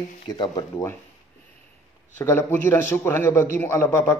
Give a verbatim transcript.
kita berdoa. Segala puji dan syukur hanya bagimu Allah Bapa